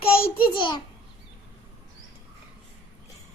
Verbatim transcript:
കഴിച്ചു ചെയ്യാം.